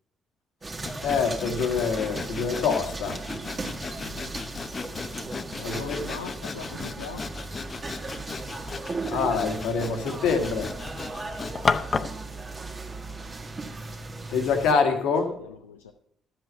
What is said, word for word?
Eh, perché viene tosta. Ah, la faremo a settembre. Sei già carico?